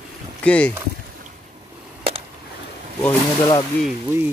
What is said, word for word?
Oke. Wah, ini ada lagi. Wih.